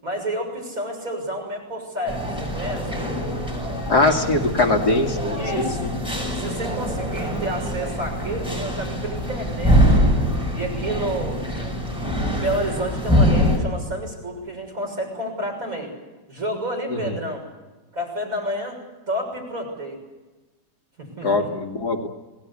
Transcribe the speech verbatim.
Mas aí a opção é você usar um Maple Syrup, né? Ah, sim, do canadense. Isso. Se você conseguir ter acesso àquilo, eu já vi pela internet. E aqui no Belo Horizonte tem uma linha que chama Sam's Club, que a gente consegue comprar também. Jogou ali, uhum. Pedrão? Café da manhã, top e protein. Top, boa.